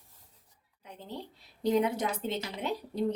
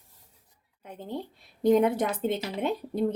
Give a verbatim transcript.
ಇದೀನಿ ನೀವೇನಾದ್ರು ಜಾಸ್ತಿ ಬೇಕಂದ್ರೆ ನಿಮಗೆ